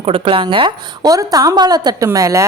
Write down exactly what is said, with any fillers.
கொடுக்கலாங்க. ஒரு தாம்பாள தட்டு மேலே